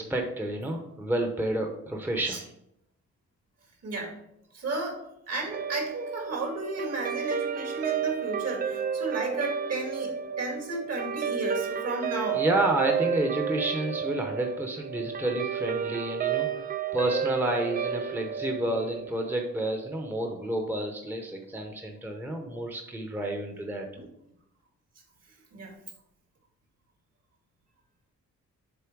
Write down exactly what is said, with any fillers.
respected, you know, well paid profession. Yeah. So, and I think uh, how do you imagine education in the future? So, like a ten, ye- ten to twenty years from now. Yeah, I think educations will one hundred percent digitally friendly and, you know, personalized and uh, flexible in project based, you know, more global, less exam center, you know, more skill drive into that. Yeah.